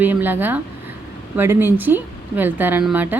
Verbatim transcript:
బియ్యంలాగా వడి నుంచి వెళ్తారనమాట.